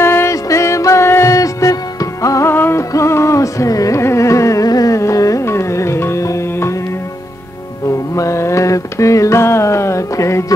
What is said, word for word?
मस्त मस्त आँखों से वो मैं पिला के